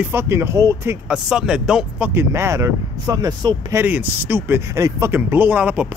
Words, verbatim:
fucking hold, take a, something that don't fucking matter, something that's so petty and stupid, and they fucking blow it out of proportion.